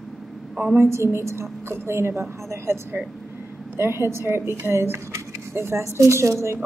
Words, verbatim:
All my teammates complain about how their heads hurt. Their heads hurt because in fast-paced drills like